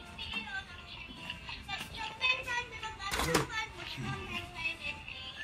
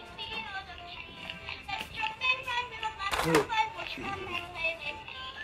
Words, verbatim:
嗯。